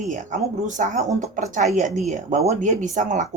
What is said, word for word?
ya, kamu berusaha untuk percaya dia bahwa dia bisa melakukan